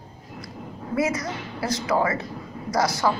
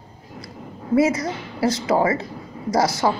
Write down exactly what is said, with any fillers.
With installed the software.